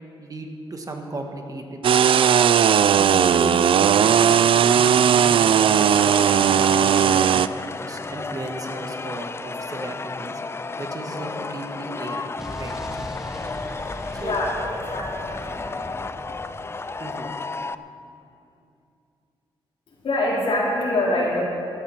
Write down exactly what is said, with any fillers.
lead to some complicated influencers or celebrities, which is uh, deeply A I dependent. So, mhm. Yeah, exactly. You're right.